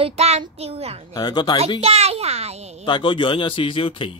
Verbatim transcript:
最單雕人，係啊個大啲，係街下嚟，但係個樣有少少奇